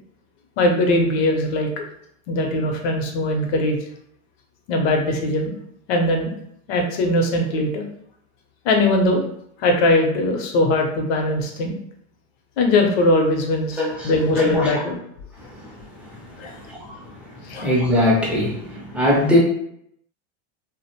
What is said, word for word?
My brain behaves like that, you know, friends who encourage a bad decision and then acts innocent later. And even though I tried uh, so hard to balance things, and junk food always wins the emotional battle. Exactly. At this